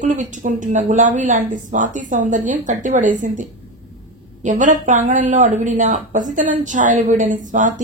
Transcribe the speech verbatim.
పూలు విచ్చుకుంటున్న గులాబీ లాంటి స్వాతి సౌందర్యం కట్టిపడేసింది. ఎవర ప్రాంగణంలో అడుగుడినా పసితనం ఛాయలు వీడని స్వాతి